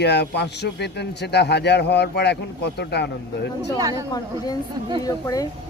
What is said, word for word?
পাঁচশো পেতেন, সেটা হাজার হওয়ার পর এখন কতটা আনন্দ হচ্ছে? অনেক কনফিডেন্স দিদির উপরে।